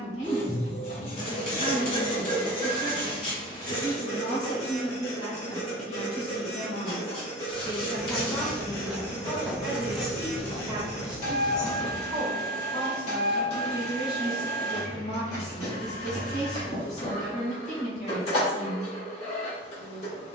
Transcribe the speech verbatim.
Again, and because it is not a easy lesson, you know, to see them on. So sometimes asking how old is he helps shift the focus. Also, the relationship with democracy is distasteful, so there are limiting materialism.